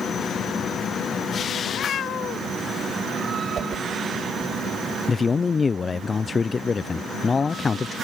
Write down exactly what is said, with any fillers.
If you only knew what I have gone through to get rid of him, and all on account of